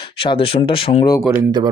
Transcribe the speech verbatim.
সাজেশনটা সংগ্রহ করে নিতে পারবেন।